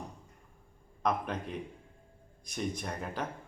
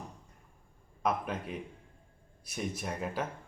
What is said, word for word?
আপনাকে সেই জায়গাটা